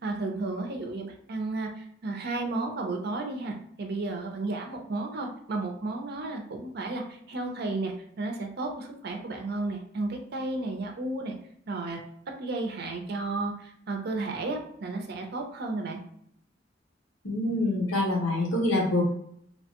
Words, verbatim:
À, thường thường á, ví dụ như bạn ăn, a, à, hai món vào buổi tối đi ha, thì bây giờ bạn giảm một món thôi, mà một món đó là cũng phải là healthy nè, rồi nó sẽ tốt cho sức khỏe của bạn hơn nè, ăn trái cây nè, da ua nè, rồi, à, ít gây hại cho, ờ, cơ thể á, là nó sẽ tốt hơn nè bạn. Ừm, ra là vậy, có nghĩa là vừa